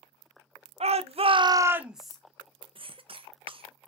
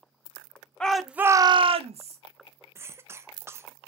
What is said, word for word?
Advance!